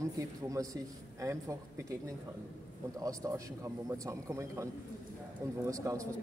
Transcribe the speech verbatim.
gibt, wo man sich einfach begegnen kann und austauschen kann, wo man zusammenkommen kann und wo was ganz was